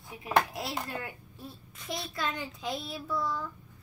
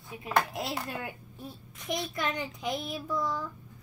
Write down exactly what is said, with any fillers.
You can either eat cake on a table